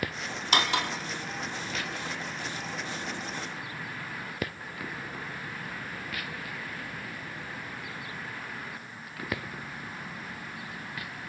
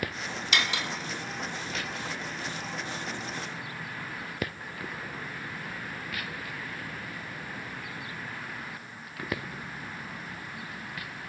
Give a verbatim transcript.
(no speech)